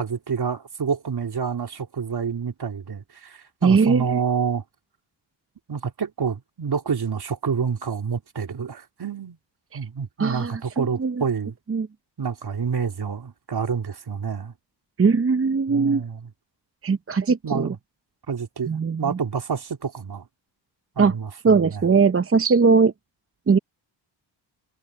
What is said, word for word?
小豆がすごくメジャーな食材みたいで、えなんかそえ、の、なんか結構独自の食文化を持ってる、うんなんかああ、そうところっなんですぽい、ね。なんかイメージをがあるんですよね。うーん。ねえ、カジえ。まキ。あ、カジキ。うまあ、あん、と馬刺しとかもありあ、ますそうですよね。ね。馬刺しも